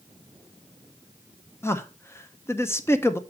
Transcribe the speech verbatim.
Ah, the despicable